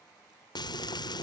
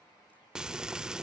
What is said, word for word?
(no speech)